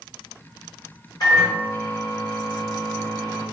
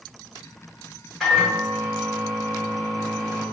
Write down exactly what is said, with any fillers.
(no speech)